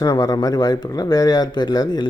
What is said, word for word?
பிரச்சனை வர மாதிரி வாய்ப்பு இருக்குன்னா வேறு யார் பேர்லையாவது எழுதி